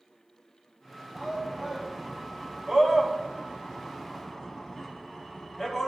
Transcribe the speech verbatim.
(no speech)